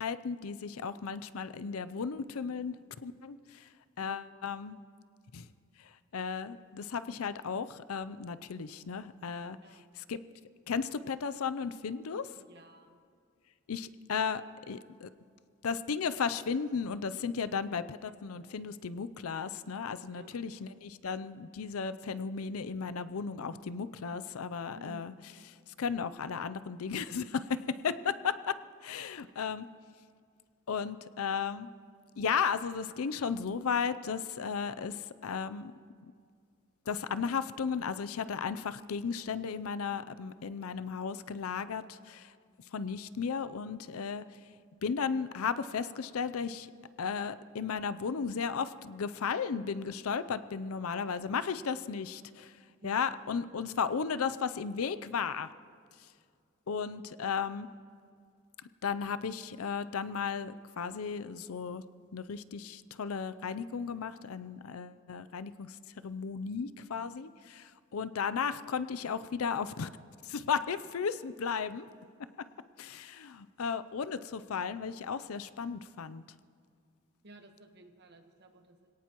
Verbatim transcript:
die sich auch manchmal in der Wohnung tümmeln. Ähm, äh, das habe ich halt auch, ähm, natürlich. Ne? Äh, es gibt, kennst du Patterson und Findus? Ja. Ich, äh, dass Dinge verschwinden, und das sind ja dann bei Patterson und Findus die Muklas. Ne? Also natürlich nenne ich dann diese Phänomene in meiner Wohnung auch die Muklas, aber äh, es können auch alle anderen Dinge sein. ähm, und äh, ja, also das ging schon so weit, dass äh, es ähm, dass Anhaftungen, also ich hatte einfach Gegenstände in meiner in meinem Haus gelagert von nicht mir, und äh, bin dann habe festgestellt, dass ich äh, in meiner Wohnung sehr oft gefallen bin, gestolpert bin. Normalerweise mache ich das nicht, ja, und und zwar ohne das, was im Weg war. Und ähm, dann habe ich äh, dann mal quasi so eine richtig tolle Reinigung gemacht, eine äh, Reinigungszeremonie quasi. Und danach konnte ich auch wieder auf zwei Füßen bleiben, äh, ohne zu fallen, weil ich auch sehr spannend fand. Ja, das ist auf jeden Fall. Also ich glaube auch, dass